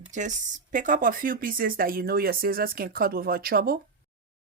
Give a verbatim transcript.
Just pick up a few pieces that you know your scissors can cut without trouble.